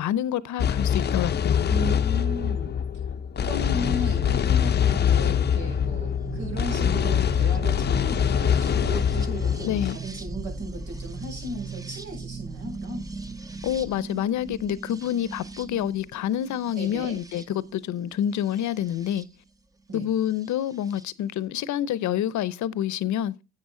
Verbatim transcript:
많은 걸 파악할 수 있더라고요. 음. 그러면은 이렇게 뭐 그런 식으로 대화가 잘 네. 다른 질문 같은 것도 좀 하시면서 친해지시나요, 그럼? 어 맞아요. 만약에 근데 그분이 바쁘게 어디 가는 상황이면 네네. 이제 그것도 좀 존중을 해야 되는데 네. 그분도 뭔가 지금 좀 시간적 여유가 있어 보이시면